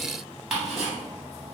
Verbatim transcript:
(no speech)